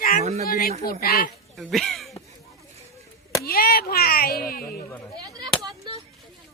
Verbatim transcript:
ये भाई